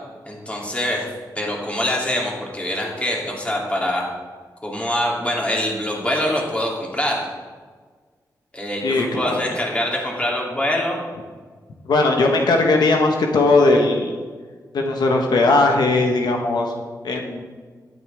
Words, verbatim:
Entonces, pero ¿cómo le hacemos? Porque vieras que, o sea, para, ¿cómo ha- bueno, el, los vuelos los puedo comprar. Eh, yo me puedo hacer encargar de comprar los vuelos. Bueno, yo me encargaría más que todo del, de nuestro hospedaje, digamos, en